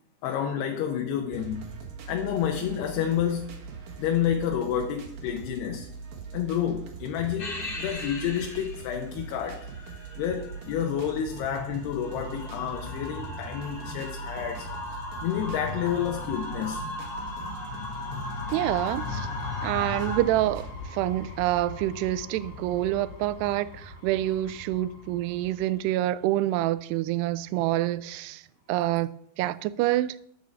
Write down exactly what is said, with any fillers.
around like a video game, and the machine assembles them like a robotic craziness. And bro, imagine the futuristic Frankie cart where your role is wrapped into robotic arms wearing tiny chef's hats. We need that level of cuteness. Yeah, and with a fun uh, futuristic Golgappa cart where you shoot puris into your own mouth using a small uh, catapult.